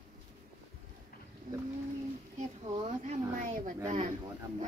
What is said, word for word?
เฮ็ดหอทำไม้บ่จ้าหอทำไม้